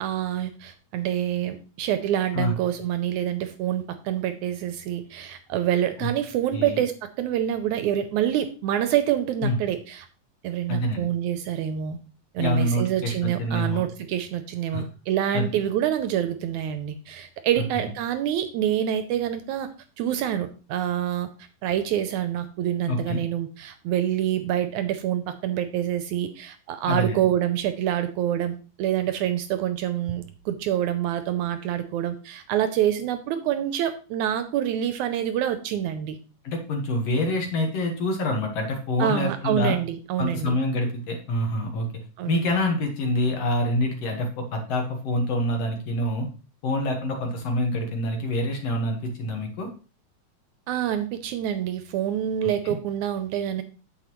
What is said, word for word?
ఆహ్, అంటే షటిల్ ఆడడం ఆ! కోసమని, లేదంటే ఫోను పక్కన పెట్టేసేసి వెళ్ళ కానీ ఫోను ఓకే. పెట్టేసి పక్కన వెళ్ళినా గూడా ఎవరైనా మళ్ళీ మనసైతే హ్మ్. ఉంటుందక్కడే. ఎవరైనా నాకు అదేనండి. ఫోను జేశారేమో! ఏమైనా ఏమన్నా నోటిఫికేషన్ మెసేజొచ్చిందో ఆ! వచ్చిందేమో. నోటిఫికేషనొచ్చిందేమో! అది. ఇలాంటివి గూడా నాకు జరుగుతున్నాయండి. ఎడి ఆహ్, ఓకే. కానీ నేనైతే గనక చూసాను. ఆహ్, ట్రై చేశాను నాకు కుదిరినంతగా ఓకే. నేను వెళ్ళి బయట అంటే ఫోను పక్కన పెట్టేసేసి ఆ అదేలెండి. ఆడుకోవడం, షటిల్ ఆడుకోవడం, లేదంటే ఫ్రెండ్స్‌తో కొంచెం కూర్చోవడం, వాళ్ళతో మాట్లాడుకోవడం, అలా చేసినప్పుడు కొంచెం నాకు రిలీఫ్ అనేది గూడా వచ్చిందండి. అంటే కొంచెం వేరియేషన్ అయితే చూసారనమాట. అంటే ఆ! ఫోను లేకుండా అవునండి. కొంత అవునండి. సమయం గడిపితే. ఆహా! ఓకే. అవునండి. మీకెలా అనిపిచ్చింది? ఆ రెండిటికి అంటే ఫ పద్దాక ఫోనుతో ఉన్నదానికిను, ఫోను లేకుండా కొంత సమయం గడిపిన దానికి వేరియేషన్ ఏమన్నా అనిపిచ్చిందా మీకు? ఆ! అనిపిచ్చిందండి. Phone okay. లేకోకుండా ఉంటే గనక